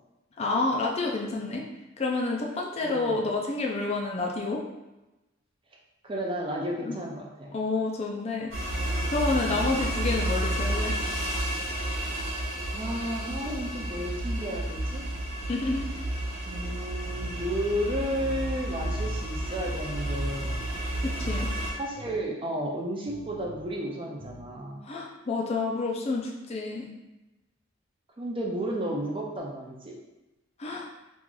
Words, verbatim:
아 라디오 괜찮네. 그러면은 첫 번째로 음. 너가 챙길 물건은 라디오? 그래, 난 라디오 괜찮은 것 같아. 어 좋은데. 그러면은 나머지 두 개는 뭘로 채울래? 아, 하나는 또 뭘 챙겨야 되지? 음, 물을 마실 수 있어야 되는데, 그치. 사실, 어, 음식보다 물이 우선이잖아. 맞아. 물 없으면 죽지. 그런데 물은 너무 무겁단 말이지?